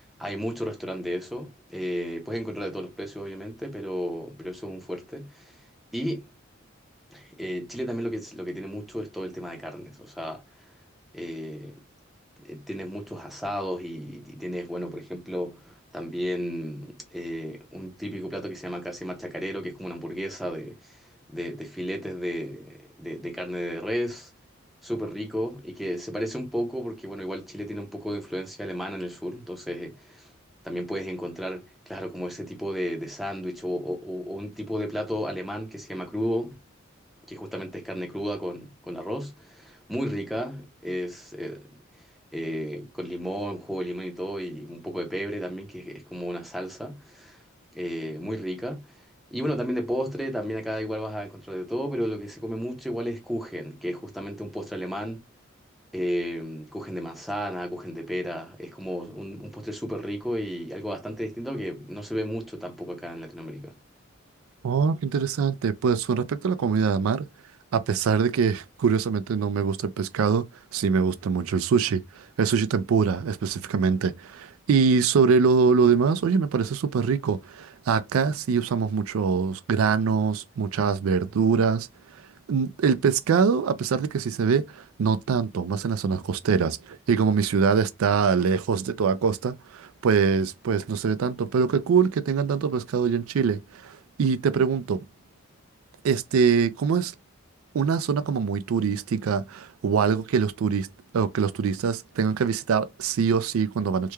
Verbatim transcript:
Hay muchos restaurantes de eso. Eh, puedes encontrar de todos los precios, obviamente, pero, pero eso es un fuerte. Y eh, Chile también lo que, lo que tiene mucho es todo el tema de carnes. O sea, eh, eh, tienes muchos asados y, y tienes, bueno, por ejemplo, también eh, un típico plato que se llama casi machacarero, que es como una hamburguesa de, de, de filetes de, de, de carne de res, súper rico y que se parece un poco porque, bueno, igual Chile tiene un poco de influencia alemana en el sur, entonces también puedes encontrar, claro, como ese tipo de, de sándwich o, o- o un tipo de plato alemán que se llama crudo, que justamente es carne cruda con, con arroz, muy rica, es eh, eh, con limón, jugo de limón y todo, y un poco de pebre también, que es como una salsa eh, muy rica. Y bueno, también de postre, también acá igual vas a encontrar de todo, pero lo que se come mucho igual es Kuchen, que es justamente un postre alemán, eh, Kuchen de manzana, Kuchen de pera, es como un, un postre súper rico y algo bastante distinto que no se ve mucho tampoco acá en Latinoamérica. Oh, qué interesante. Pues con respecto a la comida de mar, a pesar de que curiosamente no me gusta el pescado, sí me gusta mucho el sushi, el sushi tempura específicamente. Y sobre lo, lo demás, oye, me parece súper rico. Acá sí usamos muchos granos, muchas verduras. Mm, El pescado, a pesar de que sí se ve, no tanto, más en las zonas costeras. Y como mi ciudad está lejos de toda costa, pues, pues no se ve tanto. Pero qué cool que tengan tanto pescado allá en Chile. Y te pregunto, este, ¿cómo es una zona como muy turística o algo que los turistas o que los turistas tengan que visitar sí o sí cuando van a Chile?